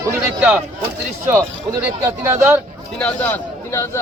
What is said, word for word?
উনরেক্কা উনত্রিশশো উনরেক্কা তিন হাজার তিন হাজার তিন হাজার